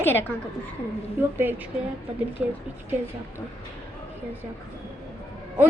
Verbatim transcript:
üç kere kanka üç kere. Yok be üç kere yapmadı, bir kez iki kez yaptım. Bir kez yaptım.